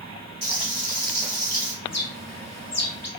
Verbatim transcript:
(no speech)